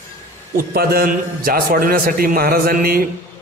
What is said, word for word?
उत्पादन जास्त वाढवण्यासाठी महाराजांनी